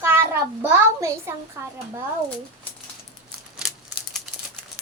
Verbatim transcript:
Carabao. May isang Carabao.